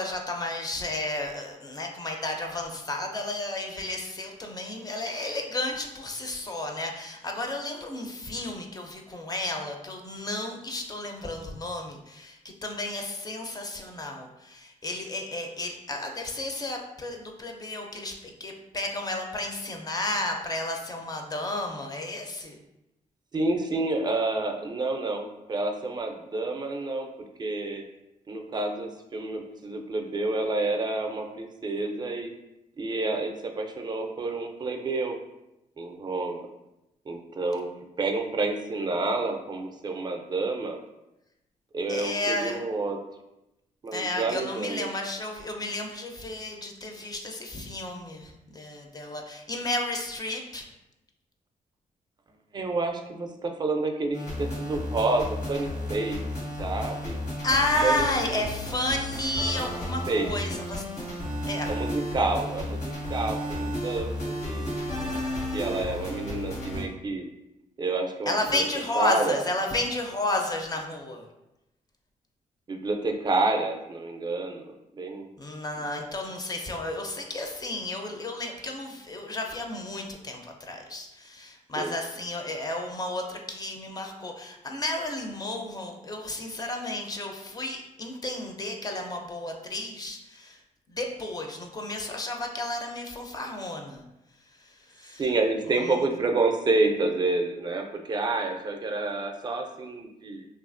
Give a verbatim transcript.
já está mais, é, né, com uma idade avançada, ela envelheceu também, ela é elegante por si só, né? Agora eu lembro um filme que eu vi com ela, que eu não estou lembrando o nome, que também é sensacional. Ele, é, é, ele, ah, deve ser esse do plebeu, que eles que pegam ela para ensinar, para ela ser uma dama, é esse? Sim, sim, uh, não, não, para ela ser uma dama, não, porque no caso esse filme Meu Preciso Plebeu, ela era uma princesa e, e, e se apaixonou por um plebeu em Roma. Então, pegam para ensiná-la como ser uma dama, é um filme ou outro. Mas é, eu não me lembro, mas eu, eu me lembro de, ver, de ter visto esse filme de, dela. E Meryl Streep? Eu acho que você tá falando daquele tecido rosa, Funny Face, sabe? Ah, Funny... é Funny alguma Face. Coisa. É. é musical, é musical, e, e ela é uma menina assim meio que... Eu acho que é uma ela vende rosas, ela vende rosas na rua. Bibliotecária, se não me engano, bem... Não, então não sei se eu... Eu sei que assim, eu, eu lembro, porque eu, não, eu já vi há muito tempo atrás. Mas Sim. assim, é uma outra que me marcou. A Marilyn Monroe, eu sinceramente, eu fui entender que ela é uma boa atriz depois. No começo eu achava que ela era meio fanfarrona. Sim, a gente tem um pouco de preconceito às vezes, né? Porque, ah, eu achava que era só assim... de